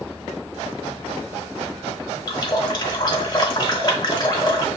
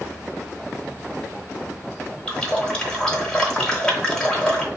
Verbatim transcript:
(no speech)